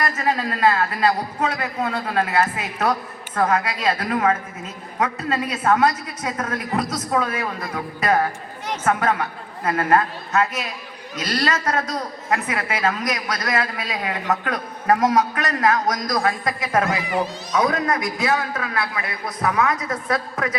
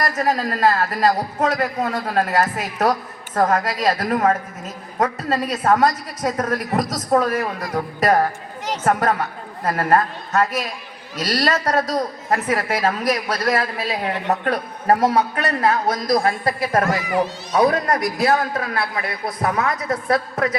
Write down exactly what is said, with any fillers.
ಜನ ನನ್ನನ್ನು ಅದನ್ನು ಒಪ್ಕೊಳ್ಬೇಕು ಅನ್ನೋದು ನನಗೆ ಆಸೆ ಇತ್ತು. ಸೊ ಹಾಗಾಗಿ ಅದನ್ನು ಮಾಡ್ತಿದ್ದೀನಿ. ಒಟ್ಟು ನನಗೆ ಸಾಮಾಜಿಕ ಕ್ಷೇತ್ರದಲ್ಲಿ ಗುರುತಿಸ್ಕೊಳ್ಳೋದೇ ಒಂದು ದೊಡ್ಡ ಸಂಭ್ರಮ ನನ್ನನ್ನು. ಹಾಗೆ ಎಲ್ಲ ಥರದ್ದು ಕನಸಿರುತ್ತೆ. ನಮಗೆ ಮದುವೆ ಆದಮೇಲೆ ಹೇಳಿದ ಮಕ್ಕಳು, ನಮ್ಮ ಮಕ್ಕಳನ್ನ ಒಂದು ಹಂತಕ್ಕೆ ತರಬೇಕು, ಅವರನ್ನ ವಿದ್ಯಾವಂತರನ್ನಾಗಿ ಮಾಡಬೇಕು, ಸಮಾಜದ ಸತ್ಪ್ರಜೆ